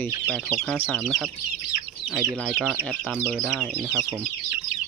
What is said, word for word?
แปดหกห้าสามนะครับ ไอ ดี ไลน์ ก็แอดตามเบอร์ได้นะครับผม